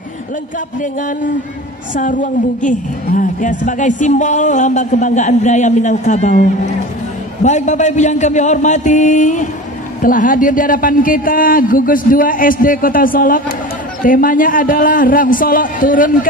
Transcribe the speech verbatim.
lengkap dengan saruang bugih ya sebagai simbol lambang kebanggaan budaya Minangkabau. Baik Bapak Ibu yang kami hormati, telah hadir di hadapan kita gugus dua S D Kota Solok. Temanya adalah Rang Solok turun ke